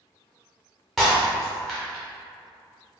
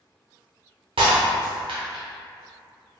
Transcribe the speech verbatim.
(no speech)